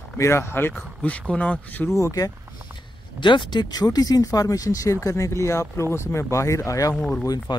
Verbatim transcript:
मेरा हल्क खुश्क होना शुरू हो गया। जस्ट एक छोटी सी इन्फॉर्मेशन शेयर करने के लिए आप लोगों से मैं बाहर आया हूँ और वो इन्फॉर्मेशन